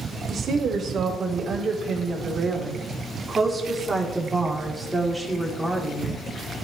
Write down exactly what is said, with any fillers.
Seated herself on the underpinning of the railing, close beside the bar as though she were guarding it,